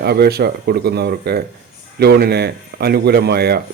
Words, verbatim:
അപേക്ഷ കൊടുക്കുന്നവർക്ക് ലോണിന് അനുകൂലമായ